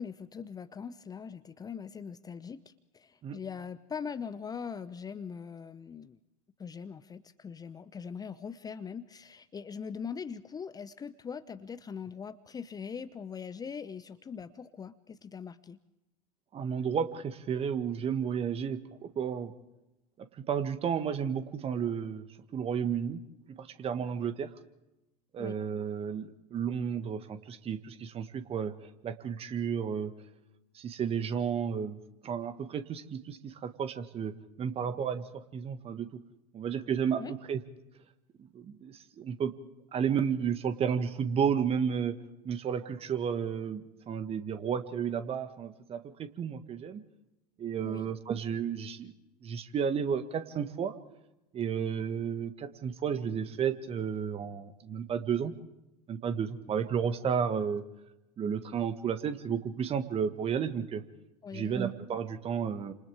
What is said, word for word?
Mes photos de vacances là, j'étais quand même assez nostalgique. Mmh. Il y a pas mal d'endroits, heu, que j'aime, hem, que j'aime en fait, que j'aime que j'aimerais refaire même et je me demandais du coup, est-ce que toi, tu as peut-être un endroit préféré pour voyager et surtout, bah, pourquoi? Qu'est-ce qui t'a marqué? Un endroit préféré où j'aime voyager, pourquoi pas? La plupart du temps, moi, j'aime beaucoup, enfin, le surtout le Royaume-Uni, plus particulièrement l'Angleterre, Oui. heu, Londres, enfin, tout ce qui tout ce qui s'ensuit, quoi. La culture, heu, si c'est les gens, heu, enfin, à peu près tout ce qui tout ce qui se raccroche à ce même par rapport à l'histoire qu'ils ont, enfin, de tout. On va dire que j'aime à peu Ouais. près, on peut aller même sur le terrain du football ou même, heu, même sur la culture, heu, enfin, des des rois qu'il y a eu là-bas, enfin, c'est à peu près tout, moi, que j'aime. Et heu, Oui. enfin, je j'y j'y suis allé, ouais, quatre cinq fois et heu, quatre cinq fois, je les ai faites, heu, en même pas deux ans, même pas deux ans. Bon, avec l'Eurostar, heu, le le train en dessous la Seine, c'est beaucoup plus simple, heu, pour y aller donc heu, Pour y j'y aller, vais la ouais. plupart du temps, heu